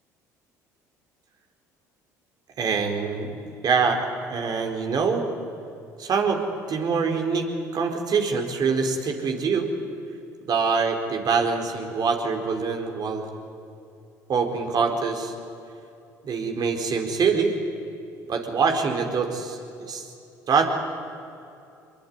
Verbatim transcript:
And yeah, and you know, some of the more unique competitions really stick with you, like the balancing water balloon while popping cutters. They may seem silly, but watching adults start